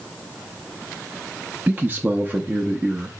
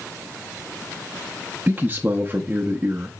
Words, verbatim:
Pinky smiled from ear to ear.